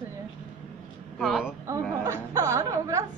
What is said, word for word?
Rato? Aham. Lá no braço.